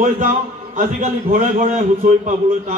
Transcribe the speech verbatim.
লৈ যাওঁ আজিকালি ঘৰে ঘৰে হুঁচৰি পাবলৈ